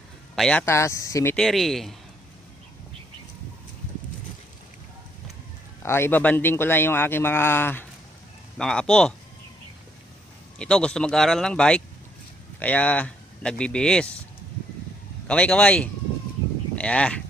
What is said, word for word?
Payatas Cemetery. Uh, ibabanding ko lang yung aking mga mga apo. Ito gusto mag-aral ng bike, kaya nagbibihis. Kaway kaway. Ayan.